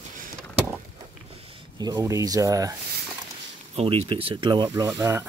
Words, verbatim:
You got all these uh, all these bits that glow up like that.